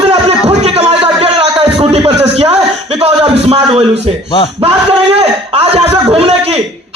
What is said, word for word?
अपने खुद की कमाई का डेढ़ लाख का स्कूटी परचेस किया है बिकॉज ऑफ स्मार्ट वैल्यू से। बात करेंगे आज यहाँ से घूमने की।